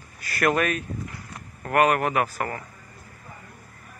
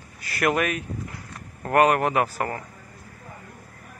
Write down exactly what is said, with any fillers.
щелей валить вода в салон.